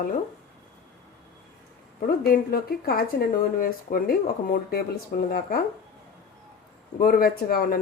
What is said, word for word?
ఇప్పుడు దీంట్లోకి కాచిన నూనె వేసుకోండి, ఒక మూడు టేబుల్ స్పూన్ల దాకా. గోరువెచ్చగా ఉన్న